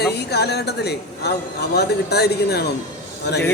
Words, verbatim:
ഈ കാലഘട്ടത്തിലെ ആ അവാർഡ് കിട്ടാതിരിക്കുന്നതാണോ